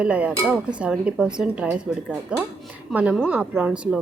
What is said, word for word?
boil అయ్యాక ఒక seventy percent rice ఉడికాక మనము ఆ ప్రాన్స్లో